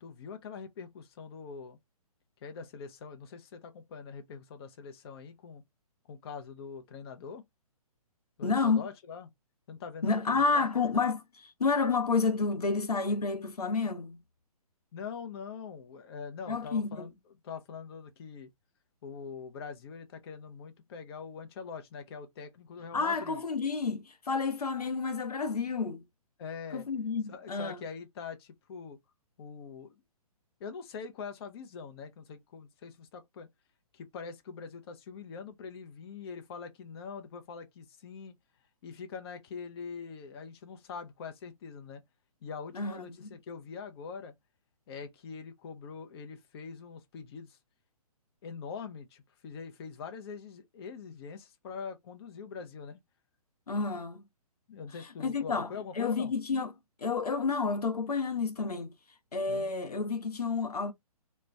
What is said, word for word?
Tu viu aquela repercussão do. Que aí da seleção, eu não sei se você tá acompanhando a repercussão da seleção aí com, com o caso do treinador, do Não. Ancelotti lá. Você não tá vendo, N- não? Que ele tá. Ah, com- mas não era alguma coisa do, dele sair para ir pro Flamengo? Não, não. É, não, É eu o tava quê? falando, tava falando do que o Brasil ele tá querendo muito pegar o Ancelotti, né? Que é o técnico do Real Ah, eu Madrid. confundi. Falei Flamengo, mas é Brasil. É, Confundi. só, só que Ah, aí tá tipo o. Eu não sei qual é a sua visão, né? Que eu não sei, como- não sei se você está acompanhando. Que parece que o Brasil está se humilhando para ele vir, e ele fala que não, depois fala que sim, e fica naquele. A gente não sabe qual é a certeza, né? E a última aham. notícia que eu vi agora é que ele cobrou, ele fez uns pedidos enormes, tipo, fez, ele fez várias exi- exigências para conduzir o Brasil, né? Aham. Eu não sei se Mas tu, tu então, acompanhou alguma eu coisa, vi não? que tinha. Eu, eu, não, eu tô acompanhando isso também. Uhum. É, eu vi que tinham